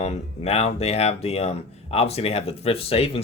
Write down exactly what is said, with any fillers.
Um, now they have the um, obviously they have the thrift savings